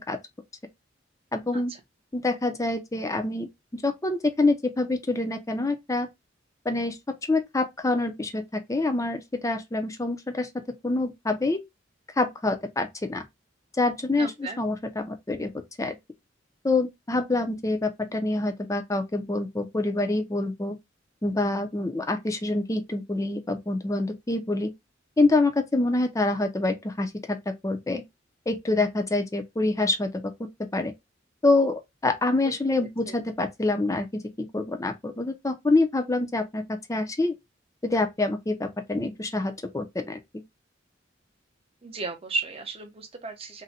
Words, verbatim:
কাজ করছে। এবং আচ্ছা। দেখা যায় যে আমি যখন যেখানে যেভাবে চলি না কেন একটা মানে সবসময় খাপ খাওয়ানোর বিষয় থাকে। আমার সেটা আসলে আমি সমস্যাটার সাথে কোনোভাবেই খাপ খাওয়াতে পারছি না। যার জন্যই আসলে ওকে। সমস্যাটা আমার তৈরি হচ্ছে আরকি। তো ভাবলাম যে এই ব্যাপারটা নিয়ে হয়তোবা কাউকে বলব, পরিবারেই বলব বা উম আত্মীয়স্বজনকে একটু বলি বা বন্ধু-বান্ধবকেই বলি। কিন্তু আমার কাছে মনে হয় তারা হয়তোবা একটু হাসি ঠাট্টা করবে। একটু দেখা যায় যে পরিহাস হয়তোবা করতে পারে। তো আ আমি বুঝতে আসলে পেরেছি। বোঝাতে পারছিলাম না আরকি যে কি করব না করব। তো তখনই ভাবলাম যে আপনার কাছে আসি। যদি আপনি আমাকে এই ব্যাপারটা নিয়ে একটু সাহায্য করতেন আরকি। জি, অবশ্যই। আসলে বুঝতে পারছি যে